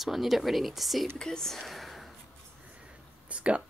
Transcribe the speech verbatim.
This one you don't really need to see because it's got